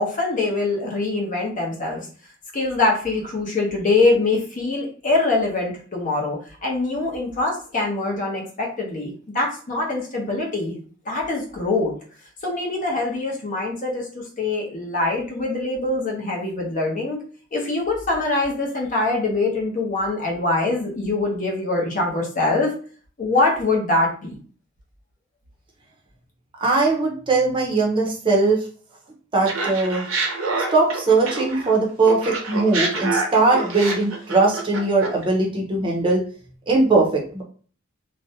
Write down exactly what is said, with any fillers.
often they will reinvent themselves. Skills that feel crucial today may feel irrelevant tomorrow, and new interests can merge unexpectedly. That's not instability, that is growth. So maybe the healthiest mindset is to stay light with labels and heavy with learning. If you could summarize this entire debate into one advice you would give your younger self, what would that be? I would tell my younger self that uh, stop searching for the perfect move and start building trust in your ability to handle imperfect